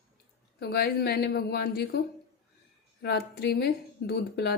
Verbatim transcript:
तो गाइस मैंने भगवान जी को रात्रि में दूध पिला